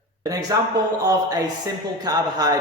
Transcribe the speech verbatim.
An example of a simple carbohydrate